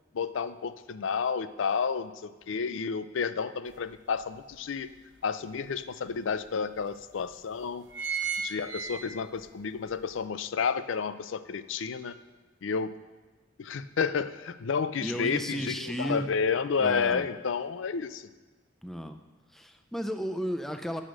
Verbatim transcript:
botar um ponto final e tal, não sei o quê. E o perdão também, para mim, passa muito de assumir responsabilidade pelaquela situação, de a pessoa fez uma coisa comigo, mas a pessoa mostrava que era uma pessoa cretina, e eu não quis ver, fingi que não estava vendo. É. É, então é isso. Não. Mas o, o, aquela